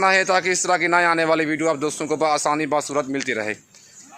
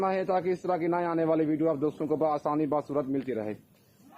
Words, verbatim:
है ताकि इस तरह की नए आने वाली वीडियो आप दोस्तों को आसानी बासूरत मिलती रहे।